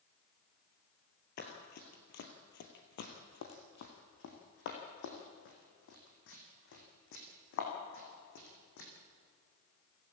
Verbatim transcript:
(no speech)